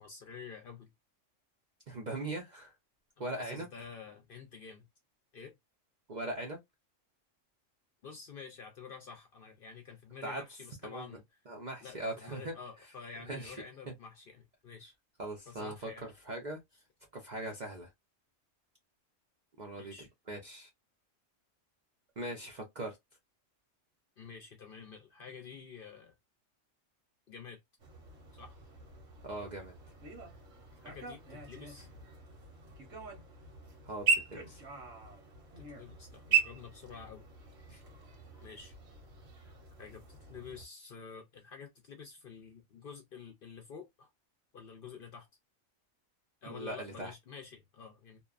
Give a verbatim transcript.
مصرية أوي. بامية. أنا ورق حاسس عنب. ده هنت جامد. إيه؟ ورق عنب. بص ماشي، اعتبرها صح. أنا يعني كان في ده دماغي محشي عدس بس كمان طبعا. ده، آه، لا محشي، كان اه في دماغي تمام. اه فيعني ورق ماشي. عنب محشي يعني ماشي. خلاص انا فصح نفكر يعني. في حاجة. نفكر في حاجة سهلة المرة دي كده. ماشي. ماشي. ماشي فكرت. ماشي تمام. الحاجة دي آه، جماد صح؟ اه جامد. Leela, الحاجة back دي up. Yeah, it's in. بتتلبس؟ Keep going. اه Good بتتلبس. job. Here. بتتلبس، ده احنا قربنا بسرعة أوي. ماشي. حاجة بتتلبس. آه، الحاجة بتتلبس في الجزء ال- اللي فوق ولا الجزء اللي تحت؟ آه ولا لا لا اللي بلاش، تحت. ماشي اه يعني